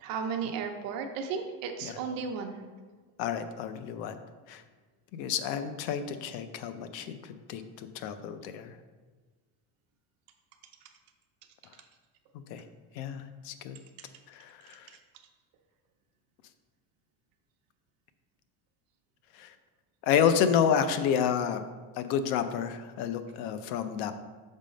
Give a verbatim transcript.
How many airport? I think it's Yeah. only one. All right, only one. Because I'm trying to check how much it would take to travel there. Okay. Yeah, it's good. I also know actually uh, a good rapper uh, look uh, from that